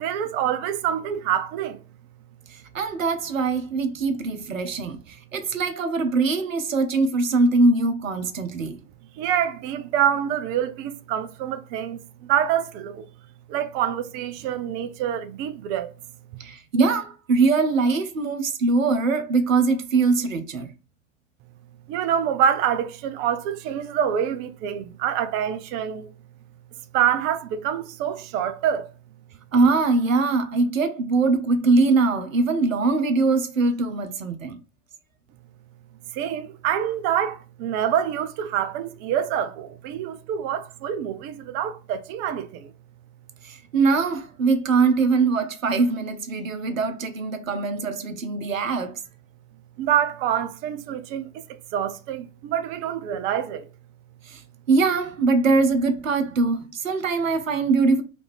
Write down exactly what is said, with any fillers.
There is always something happening. And that's why we keep refreshing. It's like our brain is searching for something new constantly. Yet deep down, the real peace comes from a things that are slow, like conversation, nature, deep breaths. Yeah, real life moves slower because it feels richer. You know, mobile addiction also changed the way we think. Our attention span has become so shorter. Ah, yeah, I get bored quickly now. Even long videos feel too much something. Same, and that never used to happen years ago. We used to watch full movies without touching anything. Now we can't even watch five minutes video without checking the comments or switching the apps. That constant switching is exhausting, but we don't realize it. Yeah, but there is a good part too. Sometimes I find beautiful